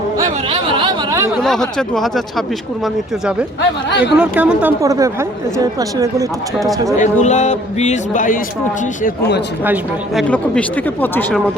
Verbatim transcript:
এগুলো হচ্ছে দু হাজার ছাব্বিশ কুরবানিতে যাবে। এগুলোর কেমন দাম পড়বে ভাই? এই যে পাশে এগুলো একটু ছোট সাইজের, এগুলা বিশ বাইশ পঁচিশ এরকম আছে, আসবে এক লক্ষ বিশ থেকে পঁচিশের মতো।